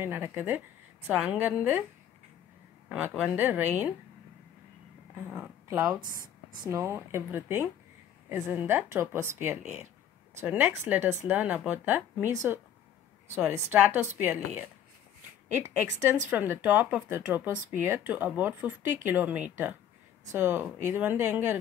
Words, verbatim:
நடக்குது. ஸோ அங்கேருந்து நமக்கு வந்து rain, clouds, snow, everything is in the troposphere layer. So next let us learn about the meso sorry stratosphere layer. It extends from the top of the troposphere to about fifty kilometers. So இது வந்து எங்க